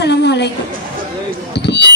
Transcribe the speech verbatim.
আসসালামু আলাইকুম।